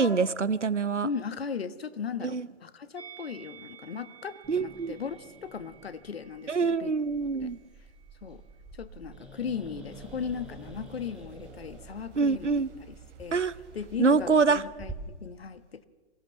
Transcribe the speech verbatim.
いんですか、見た目は。うん、赤いです。ちょっとなんだろう、えー、赤茶っぽい色なのかな。真っ赤じゃなくて、ボルシチとか真っ赤で綺麗なんですけど、ピンクで。そう、ちょっとなんかクリーミーで、そこになんか生クリームを入れたり、サワークリームを入れたりして、うんうん、で濃厚だ。全体的に入って。